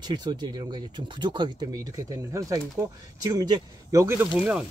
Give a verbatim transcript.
질소질 이런 게 좀 부족하기 때문에 이렇게 되는 현상이고, 지금 이제 여기도 보면